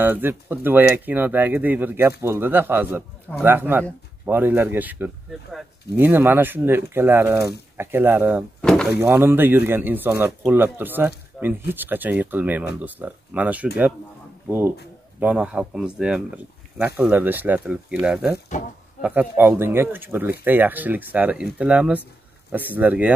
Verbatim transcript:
deb xuddi boya kinodagidek bir gap bo'ldi-da hozir. Rahmat. Boringlarga shukr. Meni mana shunday ukalarim, akalarim va yonimda yurgan insonlar qo'llab tursa, men hech qachon yiqilmayman do'stlar. Mana shu gap bu dono xalqimizda ham bir naqllarda ishlatilib keladi. Faqat oldinga kuch birlikda yaxshilik sari intilamiz va sizlarga